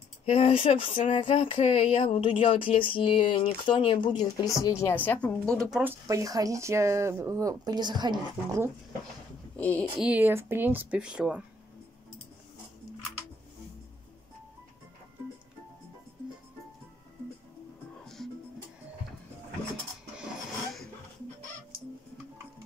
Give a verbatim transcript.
И, собственно, как я буду делать, если никто не будет присоединяться? Я буду просто переходить, перезаходить в игру. И, и в принципе, все.